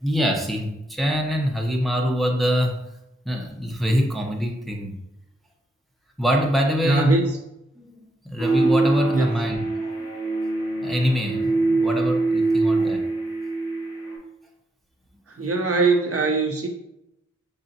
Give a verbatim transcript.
Yeah, see, Chan and Hagimaru were the uh, very comedy thing. What, by the way, Rabbits. Ravi, whatever am Yes. I anime, whatever you think on that. Yeah, I I see.